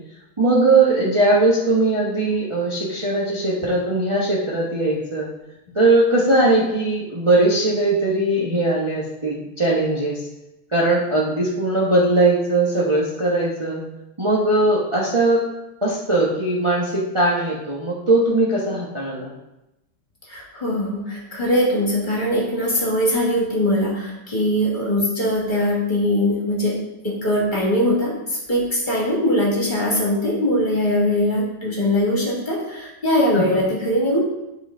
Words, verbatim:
मग अ, ज्यावेळेस तुम्ही अगदी अ, शिक्षणाच्या क्षेत्रातून ह्या क्षेत्रात यायचं, तर कसं आहे की बरेचसे काहीतरी हे आले असतील चॅलेंजेस. कारण अगदीच पूर्ण बदलायचं, सगळंच करायचं. मग अ, असं असतं की मानसिक ताण येतो. मग तो तुम्ही कसा हाताळला? हो, हो. खरं आहे तुमचं. कारण एक ना सवय झाली होती मला, की रोजचं त्या तीन म्हणजे एक अ, टायमिंग होता. फिक्स टायमिंग मुलाची शाळा संपते. मुलं ह्या-ह्या वेळेला ट्युशनला येऊ शकतात. ह्या-ह्या हां, वेळेला हां. ती घरी नेऊन